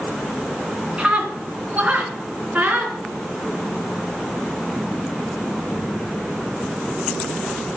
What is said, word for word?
(no speech)